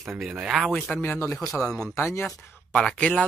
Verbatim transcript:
Están mirando, ah, voy a estar mirando lejos a las montañas. ¿Para qué lado